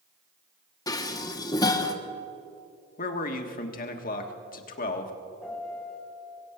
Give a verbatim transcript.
Where were you from ten o'clock to twelve?